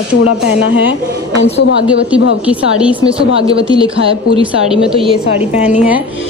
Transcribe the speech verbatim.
चूड़ा पहना है एंड सौभाग्यवती भव की साड़ी, इसमें सौभाग्यवती लिखा है पूरी साड़ी में, तो ये साड़ी पहनी है।